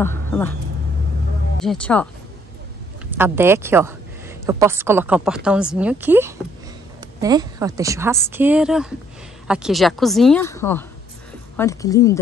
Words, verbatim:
Ó, olha lá. Gente, ó. A deck, ó. Eu posso colocar um portãozinho aqui, né? Ó, tem churrasqueira. Aqui já é a cozinha, ó. Olha que linda.